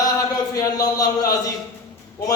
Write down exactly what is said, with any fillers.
في أن الله العزيز